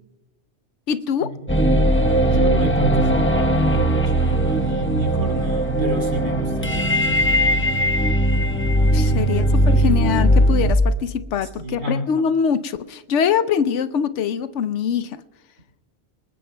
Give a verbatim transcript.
¿Y tú? Eh, yo no he participado en mi jornada, pero sí me gustaría muchísimo. Sería súper genial que pudieras participar porque aprende Ah, uno mucho. Yo he aprendido, como te digo, por mi hija.